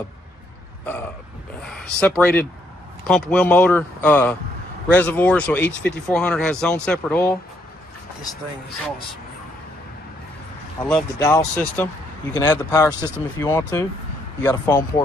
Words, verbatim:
uh, separated pump wheel motor uh, reservoir, so each fifty-four hundred has its own separate oil. This thing is awesome. I love the dial system. You can add the power system if you want to. You got a foam port